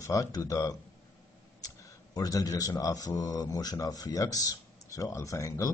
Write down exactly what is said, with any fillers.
alpha to the original direction of uh, motion of x, so alpha angle.